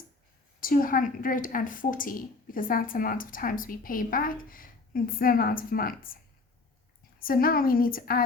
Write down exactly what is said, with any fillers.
two hundred forty, because that's the amount of times we pay back, and it's the amount of months. So now we need to add